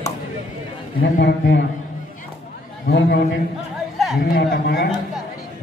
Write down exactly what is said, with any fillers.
சிறப்பார்ந்த நோக்கவுடன் இறுதியாட்டமாக